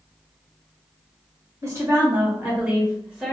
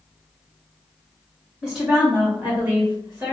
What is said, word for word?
Mr. Brownlow, I believe, Sir?